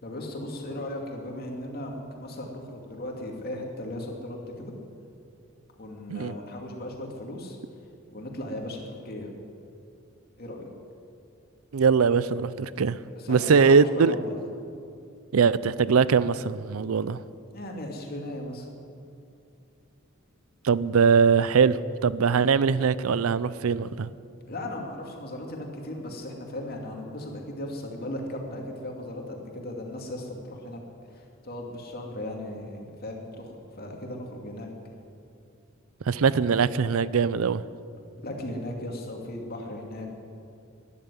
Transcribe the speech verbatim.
طب بس بص، ايه رأيك بما اننا ممكن مثلا نخرج دلوقتي في اي حتة اللي هي صد رد كده، ون... مم. ونحوش بقى شوية فلوس ونطلع يا باشا تركيا. ايه رأيك؟ يلا يا باشا نروح تركيا. بس بس هنحتاج ايه معانا شوية الدنيا؟ مبلغ. يعني تحتاج لها كام مثلا الموضوع ده؟ يعني عشرينية مثلا. طب آه، حلو. طب هنعمل هناك ولا هنروح فين ولا؟ لا انا ما اعرفش مزارات هناك كتير، بس احنا فاهم يعني هننبسط اكيد يا اسطى، دي بلد كاملة اكيد فيها مزارات قد كده، ده الناس يا اسطى بتروح هناك تقعد بالشهر يعني فاهم، وتخرج فكده نخرج هناك. انا سمعت ان الاكل هناك جامد اوي. الاكل هناك يا اسطى، وفي البحر هناك.